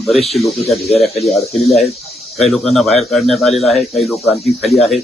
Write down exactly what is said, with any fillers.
बरेचसे लोक त्या ढिगाऱ्याखाली अडकलेले आहेत. काही लोकांना बाहेर काढण्यात आलेलं आहे, काही लोक आणखी खाली आहेत.